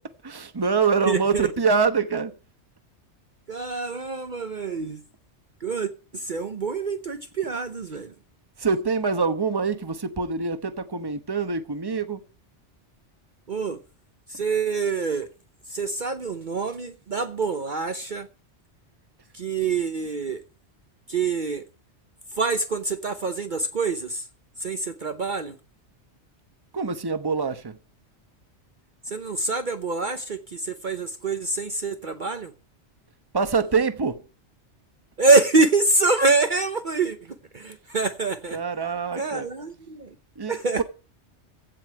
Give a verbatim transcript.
Não, era uma outra piada, cara. Caramba, velho. Você é um bom inventor de piadas, velho. Você tem mais alguma aí que você poderia até estar tá comentando aí comigo? Ô, você... Você sabe o nome da bolacha que... Que faz quando você tá fazendo as coisas? Sem ser trabalho? Como assim a bolacha? Você não sabe a bolacha que você faz as coisas sem ser trabalho? Passatempo! É isso mesmo, Igor! Caraca! Caraca. E...